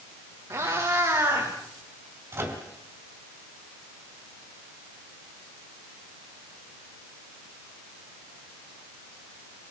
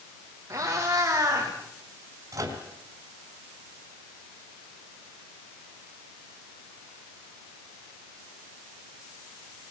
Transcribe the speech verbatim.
(no speech)